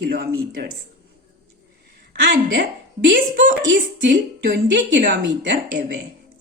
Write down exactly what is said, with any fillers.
kilometers. And Bespoke is still twenty kilometers away.